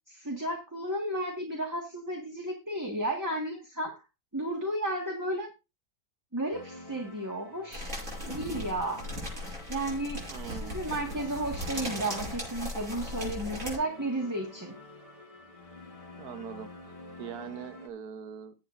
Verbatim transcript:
sıcaklığın verdiği bir rahatsız edicilik değil ya. Yani insan durduğu yerde böyle garip hissediyor. Hoş değil ya. Yani bir merkezi hoş değildi ama kesinlikle bunu söyleyebilirim. Özellikle Rize için. Anladım. Yani e,